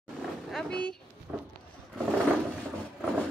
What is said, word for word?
अभी